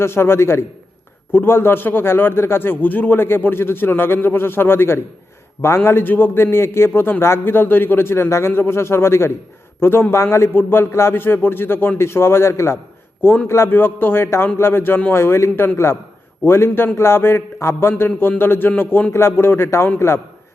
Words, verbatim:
Sarbadhikari. Football দর্শক ও খেলোয়াড়দের কাছে হুজুর বলে কে পরিচিত ছিল? নগেন্দ্র প্রসাদ সর্বাধিকারী। বাঙালি যুবকদের নিয়ে কে প্রথম রাগবি দল তৈরি করেছিলেন? রাগেন্দ্র প্রসাদ সর্বাধিকারী। প্রথম বাঙালি ফুটবল ক্লাব হিসেবে পরিচিত কোনটি? শোভাবাজার ক্লাব। কোন ক্লাব বিভক্ত হয়ে টাউন ক্লাবের জন্ম হয়? Wellington club. ওয়েলিংটন ক্লাবের আভ্যন্তরীণ কোন দলের জন্য কোন ক্লাব গড়ে ওঠে? Town club.